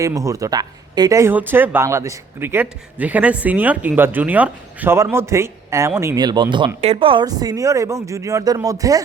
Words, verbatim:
এই মুহূর্তটা। এটাই হচ্ছে বাংলাদেশ ক্রিকেট, যেখানে সিনিয়র কিংবা জুনিয়র সবার মধ্যেই এমনই মেলবন্ধন। এরপর সিনিয়র এবং জুনিয়রদের মধ্যে